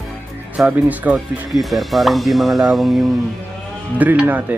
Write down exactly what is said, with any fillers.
Sabi ni Scout Fish Keeper, para hindi mangalawang yung drill natin,